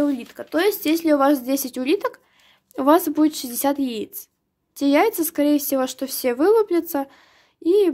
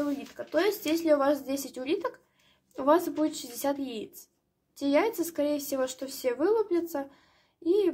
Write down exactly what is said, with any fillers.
улитка. То есть, если у вас десять улиток, у вас будет шестьдесят яиц. Те яйца, скорее всего, что все вылупятся и